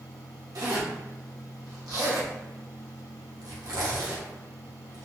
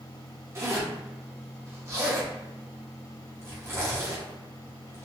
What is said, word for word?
(no speech)